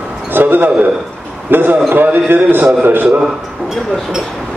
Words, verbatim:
Sadık abi, ne zaman tarihleri misin arkadaşlara? Yılbaşı.